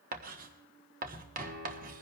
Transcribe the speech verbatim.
(no speech)